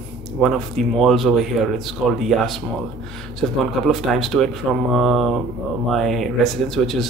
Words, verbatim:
one of the malls over here. It's called the Yas Mall. So I've gone a couple of times to it from uh, uh, my residence, which is